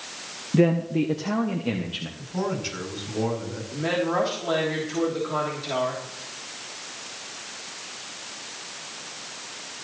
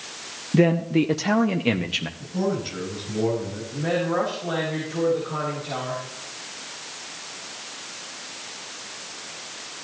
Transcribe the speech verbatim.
Then the Italian imageman. The furniture was more than it. The men rushed Lanyard toward the conning tower.